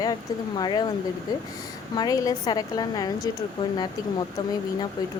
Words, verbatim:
அடுத்தது மழை வந்துடுது. மழையில் சரக்கெல்லாம் நனைஞ்சிட்ருக்கோம். இந்நேரத்துக்கு மொத்தமே வீணாக போயிட்டுருக்கோம்.